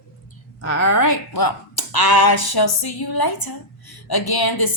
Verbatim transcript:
All right. Well, I shall see you later. Again, this